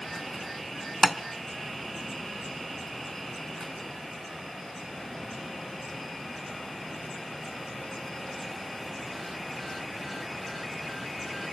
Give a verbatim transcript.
(no speech)